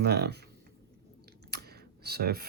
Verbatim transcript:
there. So